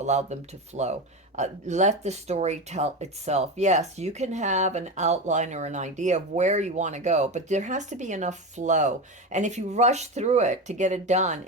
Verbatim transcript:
allowed them to flow. Uh, let the story tell itself. Yes, you can have an outline or an idea of where you want to go, but there has to be enough flow. And if you rush through it to get it done,